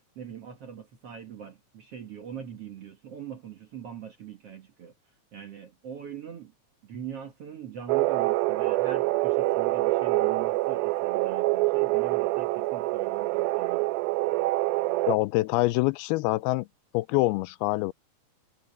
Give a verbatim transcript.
Ne bileyim at arabası sahibi var. Bir şey diyor. Ona gideyim diyorsun. Onunla konuşuyorsun. Bambaşka bir hikaye çıkıyor. Yani o oyunun dünyasının canlı olması ve her köşesinde bir şey bulunması aslında şey. Bana öyle kesinlikle önemli. Ya o detaycılık işi zaten çok iyi olmuş galiba.